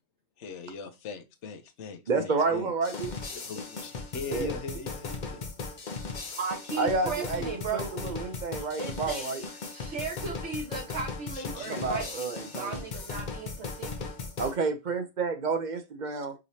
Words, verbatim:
Hell yeah, facts, facts, facts. That's facts, the right facts. one, right? Yeah, yeah, yeah. I keep I got, pressing I it, bro. The little thing right in the bottom, right? There could be the copy link or right. Uh, y'all niggas not being consistent. Okay, press that. Go to Instagram.